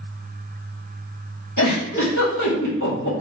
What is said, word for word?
No.